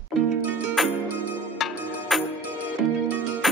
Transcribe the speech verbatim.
(no speech)